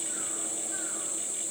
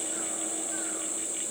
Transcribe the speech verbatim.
(no speech)